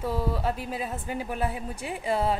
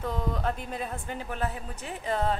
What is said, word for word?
तो अभी मेरे हस्बैंड ने बोला है मुझे